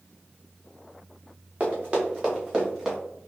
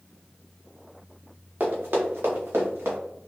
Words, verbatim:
(no speech)